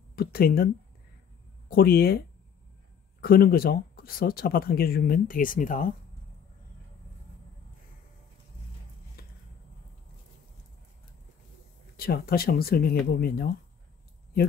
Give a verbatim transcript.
붙어 있는 고리에 거는 거죠. 그래서 잡아당겨 주면 되겠습니다. 자, 다시 한번 설명해 보면요.